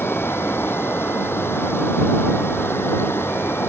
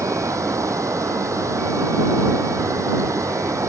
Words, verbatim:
(no speech)